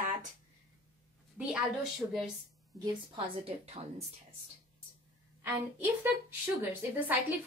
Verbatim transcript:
that the aldose sugars gives positive Tollens test. And if the sugars, if the cyclic